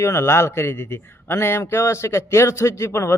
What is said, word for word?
ને લાલ કરી દીધી અને એમ કહેવાય છે કે તેર થી પણ